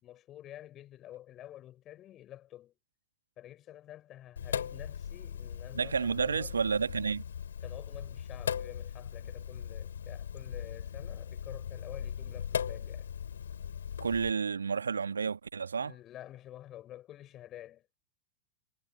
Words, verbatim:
مشهور يعني بيدّي الأو الأول والتاني لابتوب، فأنا جيت في سنة تالتة ه هاريت نفسي إن ده أنا كان مدرس أتخرّج. ولا ده كان ايه؟ كان عضو مجلس الشعب بيعمل حفلة كده كل بتاع كل سنة بيقرر فيها الأوائل يدوم لابتوبات يعني. كل المراحل العمرية وكده صح؟ لأ مش واحدة، كل الشهادات.